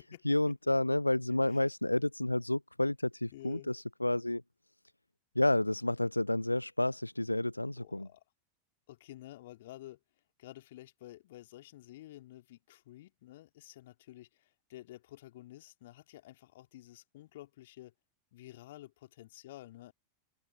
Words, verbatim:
hier und da, ne? Weil diese mei meisten Edits sind halt so qualitativ gut, Ja. dass du quasi ja, das macht halt se dann sehr Spaß, sich diese Edits anzugucken. Boah. Okay, ne, aber grade grade vielleicht bei bei solchen Serien, ne, wie Creed, ne, ist ja natürlich der der Protagonist, ne, hat ja einfach auch dieses unglaubliche virale Potenzial, ne?